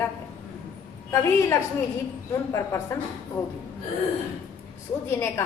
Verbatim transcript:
कभी लक्ष्मी जी उन पर प्रसन्न होगी। सूत जी ने कहा